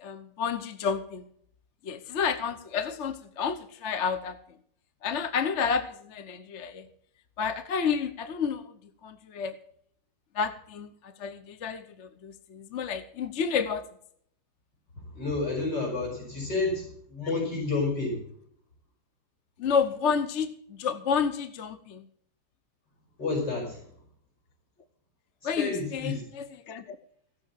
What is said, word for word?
um bungee jumping. Yes, it's not like I want to. I just want to. I want to try out that thing. I know. I know that that place is not in Nigeria yet, but I can't really. I don't know the country where that thing actually they usually do tho- those things. It's more like. Do you know about it? No, I don't know about it. You said monkey jumping. No, bungee ju- bungee jumping. What's that? Where you Spell it, stay, please. let's say you can.